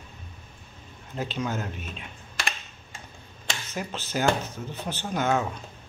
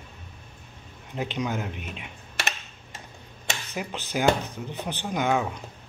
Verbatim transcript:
Olha que maravilha. cem por cento, tudo funcional.